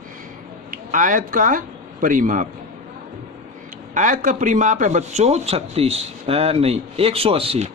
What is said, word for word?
आयत का परिमाप, आयत का परिमाप है बच्चों छत्तीस नहीं एक सौ अस्सी।